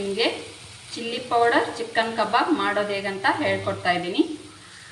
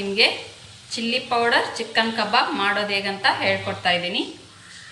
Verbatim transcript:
ನಿಮಗೆ chilli powder chicken ಕಬಾಬ್ ಮಾಡೋದು ಹೇಗಂತ ಹೇಳ್ಕೊಡ್ತಾ ಇದ್ದೀನಿ.